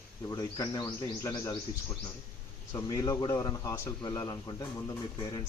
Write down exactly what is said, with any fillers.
ఇప్పుడు ఇక్కడనే ఉంటే ఇంట్లోనే చదివించుకుంటున్నారు. సో మీలో కూడా ఎవరైనా హాస్టల్కి వెళ్ళాలనుకుంటే ముందు మీ పేరెంట్స్